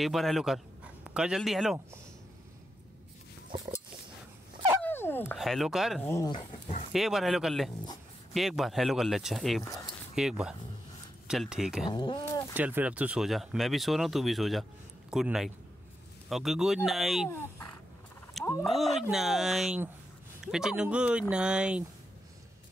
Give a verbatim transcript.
एक बार हेलो कर कर जल्दी, हेलो हेलो कर, एक बार हेलो कर ले, एक बार हेलो कर ले। अच्छा एक एक बार, चल ठीक है, चल फिर अब तू सो जा, मैं भी सो रहा हूँ, तू भी सो जा। Good night. Okay good night, good night, good night.